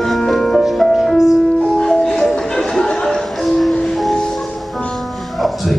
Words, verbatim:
I'll take